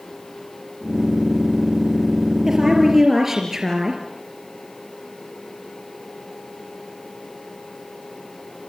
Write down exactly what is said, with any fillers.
If I were you, I should try.